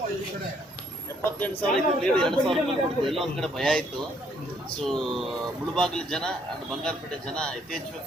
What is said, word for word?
ಎಪ್ಪತ್ತೆಂಟು ಸಾವಿರ ಲೀಡ್ ಎರಡು ಸಾವಿರ ರೂಪಾಯಿ ಕೊಡ್ತು. ಎಲ್ಲ ಒಂದು ಕಡೆ ಭಯ ಆಯಿತು. ಸೊ ಮುಳುಬಾಗಿಲು ಜನ ಅಂಡ್ ಬಂಗಾರಪೇಟೆ ಜನ ಯಥೇಚ್ಛವಾಗಿ